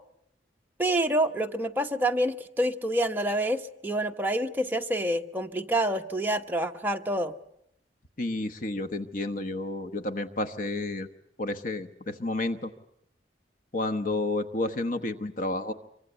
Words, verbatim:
Pero lo que me pasa también es que estoy estudiando a la vez y bueno, por ahí, viste, se hace complicado estudiar, trabajar, todo. Sí, sí, yo te entiendo. Yo, yo también pasé por ese, por ese momento cuando estuve haciendo mi, mi trabajo